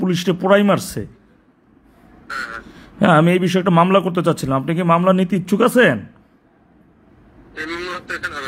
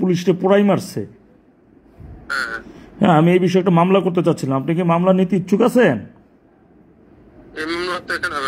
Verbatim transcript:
পুলিশে পোড়াই মারছে। হ্যাঁ, আমি এই বিষয়ে একটা মামলা করতে চাচ্ছিলাম। আপনি কি মামলা নিতে ইচ্ছুক আছেন?